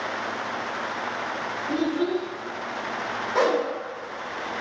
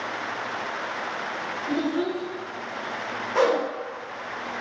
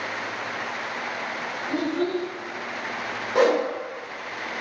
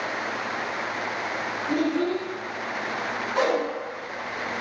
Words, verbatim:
Mm-hmm.